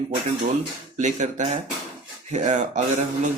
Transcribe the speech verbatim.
Important role play करता है। अगर हम लोग